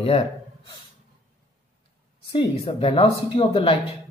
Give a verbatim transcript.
here. C is the velocity of the light.